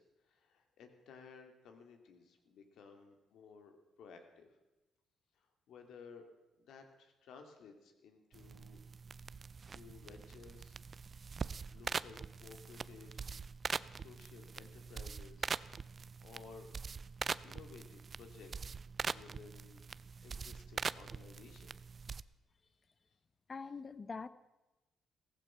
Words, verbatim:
Entire communities become more proactive. Whether that translates into new ventures, local cooperatives, social enterprises, or innovative projects within existing organizations. And that